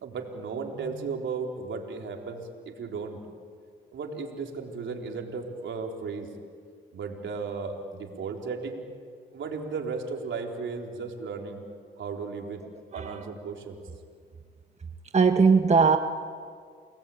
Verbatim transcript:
Uh, But no one tells you about what happens if you don't. What if this confusion isn't a uh, phrase, but uh, default setting? What if the rest of life is just learning how to live with unanswered questions? I think that